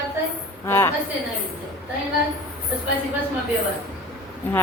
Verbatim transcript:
હા બસ પછી બસમાં બે વાર